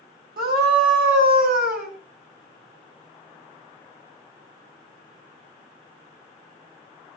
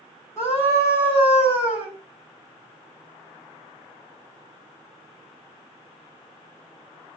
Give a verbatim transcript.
(no speech)